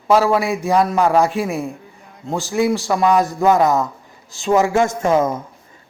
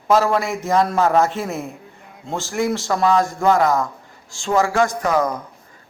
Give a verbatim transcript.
પર્વને ધ્યાનમાં રાખીને મુસ્લિમ સમાજ દ્વારા સ્વર્ગસ્થ